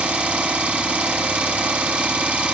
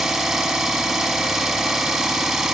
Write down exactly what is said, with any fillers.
(no speech)